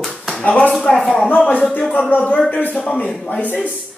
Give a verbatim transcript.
Agora se o cara falar, não, mas eu tenho o carburador, eu tenho o escapamento. Aí vocês